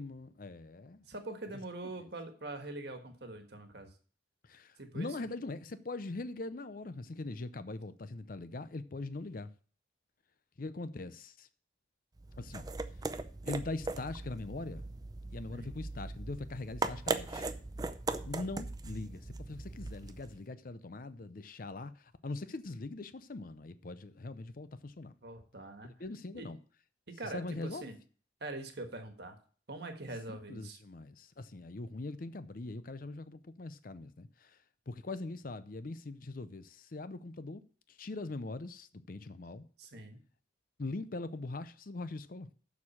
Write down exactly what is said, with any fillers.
É. Sabe por que demorou para religar o computador, então, no caso? Tipo não, isso? Na verdade não é. Você pode religar na hora. Assim que a energia acabar e voltar sem tentar ligar, ele pode não ligar. O que, que acontece? Assim, ele dá estática na memória e a memória fica com estática, entendeu? Fica carregada estática. Não liga. Você pode fazer o que você quiser. Ligar, desligar, tirar da tomada, deixar lá. A não ser que você desligue e deixe uma semana. Aí pode realmente voltar a funcionar. Voltar, né? Mesmo assim, ainda não. E, cara, tipo assim, era isso que eu ia perguntar. Como é que resolve Simples isso? demais. Assim, aí o ruim é que tem que abrir. Aí o cara geralmente vai comprar um pouco mais caro mesmo, né? Porque quase ninguém sabe. E é bem simples de resolver. Você abre o computador, tira as memórias do pente normal. Sim. Limpa ela com borracha. Essas borrachas de escola.